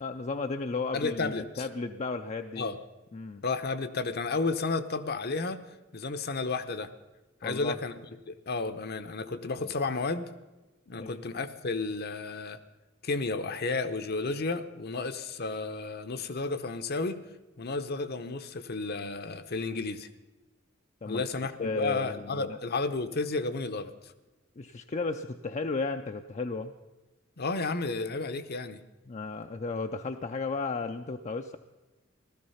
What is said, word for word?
آه، نظام قديم اللي هو قبل قبل التابلت. التابلت بقى والحاجات دي. اه امم. اه احنا قبل التابلت، انا اول سنه اتطبق عليها نظام السنه الواحده ده. عايز اقول لك انا والله. كنت اه بامان انا كنت باخد سبع مواد. انا كنت ايوه. مقفل آه، كيمياء واحياء وجيولوجيا، وناقص آه، نص درجه فرنساوي، وناقص درجه ونص في ال- في الانجليزي. طب ما الله انت كنت يسامحهم بقى، العرب- آه، العربي والفيزياء جابوني الارض. مش مشكله، بس كنت حلو يعني، انت كنت حلو اهو. اه يا عم عيب عليك يعني. آه، هو دخلت حاجه بقى اللي انت كنت عاوزها.